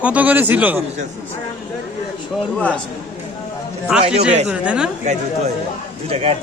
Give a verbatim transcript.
কত করে ছিল? আশি টাকা করে, তাই না?